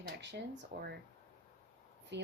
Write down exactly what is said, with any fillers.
connections or